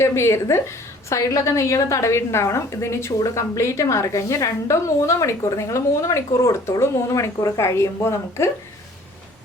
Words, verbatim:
ചെയ്യരുത്. സൈഡിലൊക്കെ നെയ്യൊക്കെ തടവിയിട്ടുണ്ടാവണം. ഇതിന് ചൂട് കംപ്ലീറ്റ് മാറിക്കഴിഞ്ഞ് രണ്ടോ മൂന്നോ മണിക്കൂർ, നിങ്ങൾ മൂന്ന് മണിക്കൂർ കൊടുത്തോളൂ. മൂന്ന് മണിക്കൂർ കഴിയുമ്പോൾ നമുക്ക്